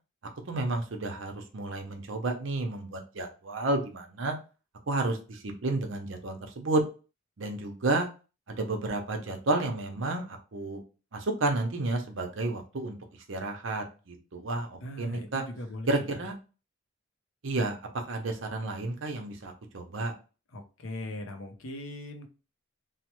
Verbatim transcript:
Aku tuh memang sudah harus mulai mencoba nih membuat jadwal di mana aku harus disiplin dengan jadwal tersebut. Dan juga ada beberapa jadwal yang memang aku masukkan nantinya sebagai waktu untuk istirahat gitu. Wah, oke Nah, nih itu Kak. juga boleh ya. Kira-kira iya, apakah ada saran lain Kak yang bisa aku coba? Oke, nah mungkin